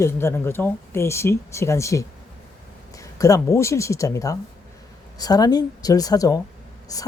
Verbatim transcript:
준다는 거죠. 때시, 시간시. 그 다음 모실 시자입니다. 사람인 절사죠.